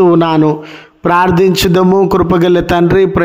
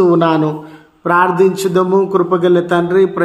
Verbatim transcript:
ఉన్నాను. ప్రార్థించుదము. కృపగల తండ్రి,